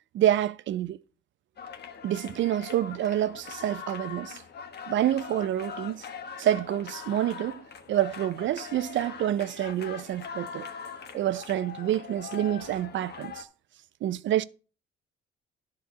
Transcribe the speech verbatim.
they act anyway. Discipline also develops self awareness. When you follow routines, set goals, monitor your progress, you start to understand yourself better, your strength, weakness, limits, and patterns. Inspiration